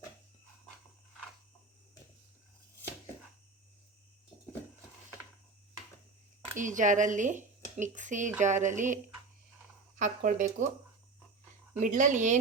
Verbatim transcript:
ಈ ಜಾರಲ್ಲಿ ಮಿಕ್ಸಿ ಜಾರಲ್ಲಿ ಹಾಕ್ಕೊಳ್ಬೇಕು. ಮಿಡ್ಲಲ್ಲಿ ಏನು